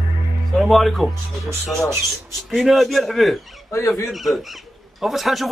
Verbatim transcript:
السلام عليكم. وعليكم السلام. كاين هادي الحبيب؟ هيا في يدك. وفاش حنشوف